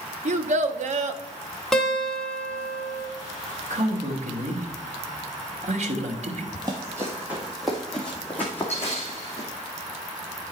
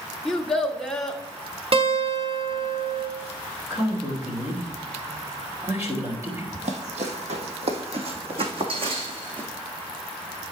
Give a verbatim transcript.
You go, girl. Can't work in me. I should like to be.